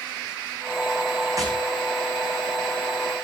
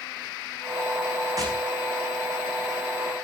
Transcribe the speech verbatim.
(no speech)